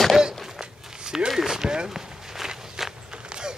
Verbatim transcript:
Serious, man.